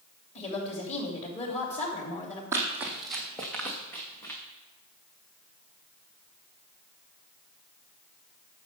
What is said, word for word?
He looked as if he needed a good hot supper more than a...